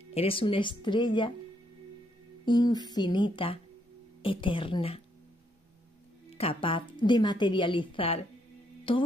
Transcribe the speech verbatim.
Eres una estrella infinita, eterna, capaz de materializar todo